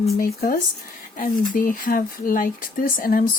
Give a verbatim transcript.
makers, and they have liked this, and I'm